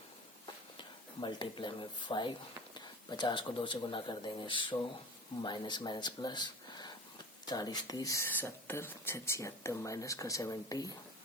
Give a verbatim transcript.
multiply में five, पचास को दो से गुना कर देंगे सौ, माइनस माइनस प्लस, चालीस तीस सत्तर, छः छिहत्तर माइनस का सेवेंटी